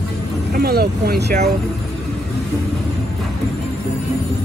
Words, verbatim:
Come on, little coin shower.